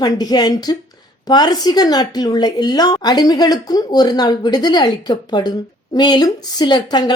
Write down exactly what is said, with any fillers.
பண்டிகை அன்று பாரசீக நாட்டில் உள்ள எல்லா அடிமைகளுக்கும் ஒரு நாள் விடுதலை அளிக்கப்படும். மேலும் சிலர் தங்கள்